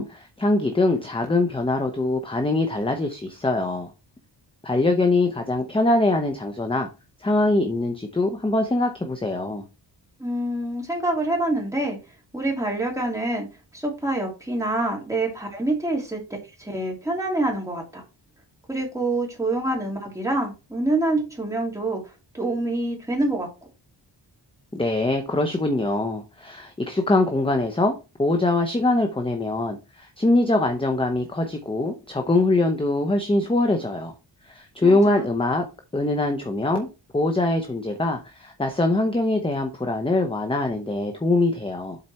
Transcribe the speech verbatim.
향기 등 작은 변화로도 반응이 달라질 수 있어요. 반려견이 가장 편안해하는 장소나 상황이 있는지도 한번 생각해 보세요. 음, 생각을 해봤는데, 우리 반려견은 소파 옆이나 내 발 밑에 있을 때 제일 편안해하는 것 같아. 그리고 조용한 음악이랑 은은한 조명도 도움이 되는 것 같고. 네, 그러시군요. 익숙한 공간에서 보호자와 시간을 보내면 심리적 안정감이 커지고 적응 훈련도 훨씬 수월해져요. 조용한 맞아. 음악, 은은한 조명, 보호자의 존재가 낯선 환경에 대한 불안을 완화하는 데 도움이 돼요.